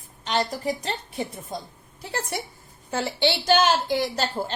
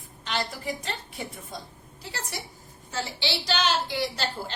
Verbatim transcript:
আয়তক্ষেত্রের ক্ষেত্রফল। ঠিক আছে, তাহলে এইটা দেখো